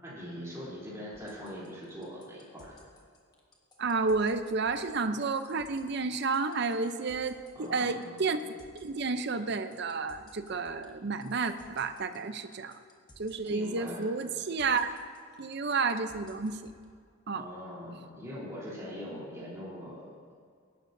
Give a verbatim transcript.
那你说你这边在创业，你是做哪一块儿的？啊，我主要是想做跨境电商，还有一些呃电子硬件设备的这个买卖吧，大概是这样，就是一些服务器啊、P U 啊这些东西。哦，嗯，因为我之前也有研究过